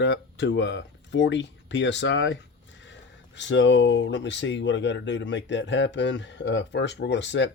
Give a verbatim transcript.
up to uh, forty P S I. So let me see what I got to do to make that happen. Uh, first, we're going to set